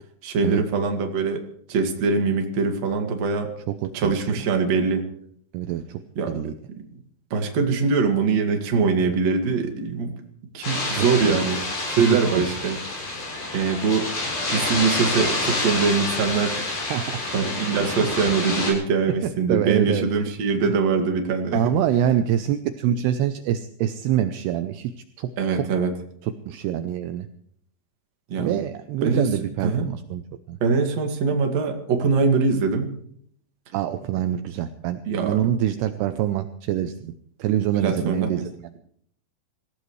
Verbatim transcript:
Şeyleri Evet. falan da böyle jestleri, mimikleri falan da bayağı Çok çalışmış oturmuş. yani belli. Evet, evet, çok Ya belliydi. başka düşünüyorum bunun yerine kim oynayabilirdi? Kim zor yani. Şeyler var işte. Ee, bu Üstün Lisesi çok benzeyen insanlar hani illa sosyal medyada denk gelmesindir. Tabii, Benim evet, evet. yaşadığım şehirde de vardı bir tane. Ama yani kesinlikle tüm sen hiç es, essilmemiş yani. Hiç çok Evet, çok evet. tutmuş yani yerini. Ya Ve ben en, güzel de bir Hı hı. performans sonuç olarak. Ben en son sinemada Oppenheimer'ı izledim. Aa, Oppenheimer güzel. Ben ben Ya onu dijital performans şeyler izledim. Televizyondan izledim, evde platformdan mı izledim izledin? yani.